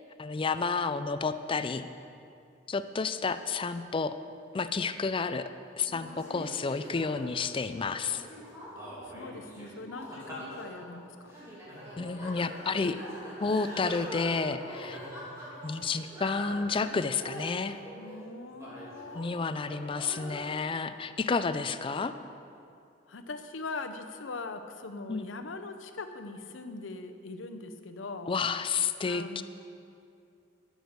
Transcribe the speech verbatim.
あの山を登ったり、ちょっとした散歩、まあ、起伏がある散歩コースを行くようにしています。ああ、そうですね。それ何時間くらいやるんですか？うん、やっぱりトータルでにじかん弱ですかね。うーん。にはなりますね。いかがですか？私は実はそのうん。山の近くに住んでいるんですけど、わあ、素あ敵。